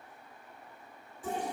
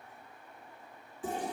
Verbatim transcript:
(no speech)